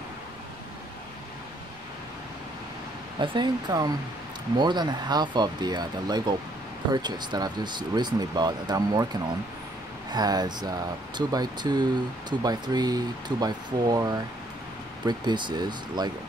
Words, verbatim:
I think um, more than half of the uh, the Lego purchase that I've just recently bought that I'm working on has uh, two by two, two by three, two by four brick pieces, like